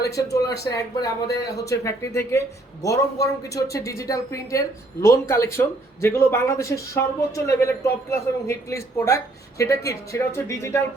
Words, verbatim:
Collection চলে আসছে একবারে আমাদের হচ্ছে ফ্যাক্টরি থেকে গরম গরম কিছু হচ্ছে ডিজিটাল প্রিন্টের লোন কালেকশন, যেগুলো বাংলাদেশের সর্বোচ্চ লেভেলের টপ ক্লাস এবং হিট লিস্ট প্রোডাক্ট। সেটা কি? সেটা হচ্ছে ডিজিটাল